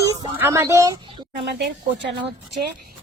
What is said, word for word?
আমাদের আমাদের কোচানো হচ্ছে